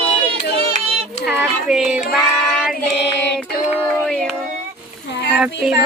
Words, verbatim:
Happy birthday to you. Happy